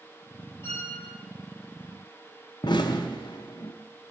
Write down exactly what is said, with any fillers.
(no speech)